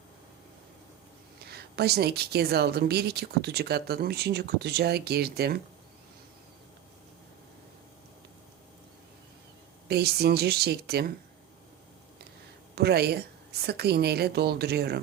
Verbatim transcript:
Başına iki kez aldım. Bir iki kutucuk atladım. Üçüncü kutucuğa girdim. beş zincir çektim. Burayı sık iğne ile dolduruyorum.